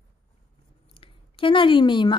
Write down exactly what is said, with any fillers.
Kenar ilmeğimi